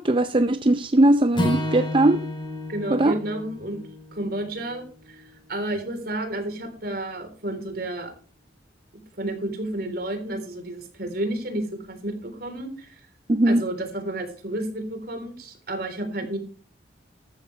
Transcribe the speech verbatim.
Du warst ja nicht in China, sondern in Vietnam, Genau, oder? Vietnam und Kambodscha. Aber ich muss sagen, also ich habe da von so der von der Kultur von den Leuten, also so dieses Persönliche, nicht so krass mitbekommen. Mhm. Also das, was man als Tourist mitbekommt. Aber ich habe halt nie